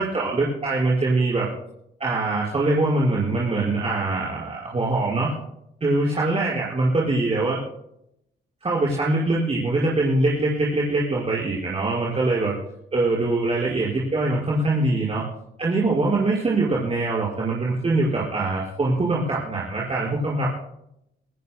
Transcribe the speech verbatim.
ถ้าเจาะลึกไปมันจะมีแบบอ่าเขาเรียกว่ามันเหมือนมันเหมือนอ่าหัวหอมเนาะคือชั้นแรกอ่ะมันก็ดีแต่ว่าเข้าไปชั้นลึกๆอีกมันก็จะเป็นเล็กๆๆๆลงไปอีกนะเนาะมันก็เลยแบบเออดูรายละเอียดยิบย่อยมันค่อนข้างดีเนาะอันนี้ผมว่ามันไม่ขึ้นอยู่กับแนวหรอกแต่มันเป็นขึ้นอยู่กับอ่าคนผู้กำกับหนังแล้วกันผู้กำกับ